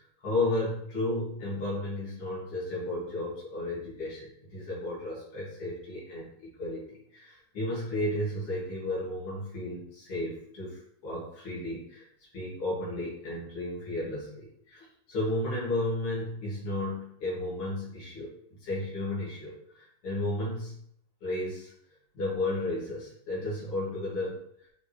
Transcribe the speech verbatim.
However, true empowerment is not just about jobs or education, it is about respect, safety, and equality. We must create a society where women feel safe to f- walk freely, speak openly, and dream fearlessly. So, women empowerment is not a woman's issue, it's a human issue. When women raise, the world raises. Let us all together